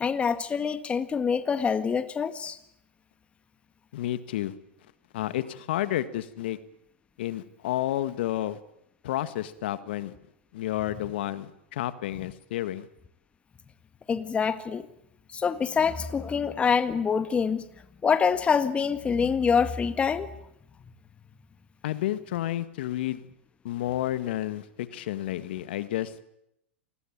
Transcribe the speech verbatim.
I naturally tend to make a healthier choice. Me too. Uh, it's harder to sneak in all the processed stuff when you're the one chopping and steering. Exactly. So, besides cooking and board games, what else has been filling your free time? I've been trying to read more non-fiction lately. I just